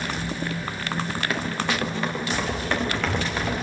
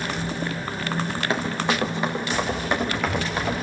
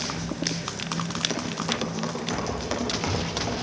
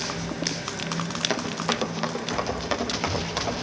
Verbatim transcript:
(no speech)